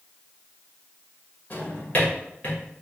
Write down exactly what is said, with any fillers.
(no speech)